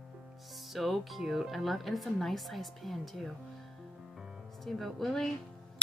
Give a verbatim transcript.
So cute. I love, and it's a nice size pin too. Steamboat Willie.